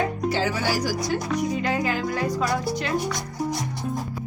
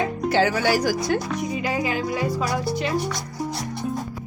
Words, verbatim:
Caramelise হচ্ছে, চিনিটাকে caramelise করা হচ্ছে।